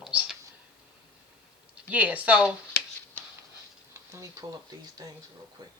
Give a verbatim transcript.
Yeah, so let me pull up these things real quick.